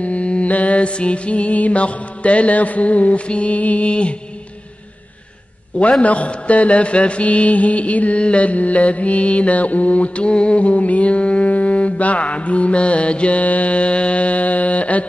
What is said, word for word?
الناس فيما اختلفوا فيه وما اختلف فيه إلا الذين أوتوه من بعد ما جاءت